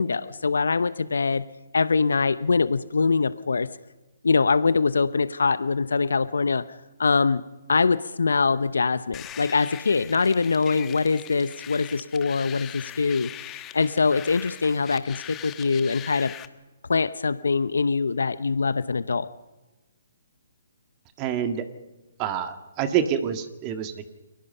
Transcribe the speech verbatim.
window. So when I went to bed every night, when it was blooming, of course, you know, our window was open, it's hot, we live in Southern California, um, I would smell the jasmine, like as a kid, not even knowing what is this, what is this for, what does this do? And so it's interesting how that can stick with you and kind of plant something in you that you love as an adult. And uh, I think it was it was the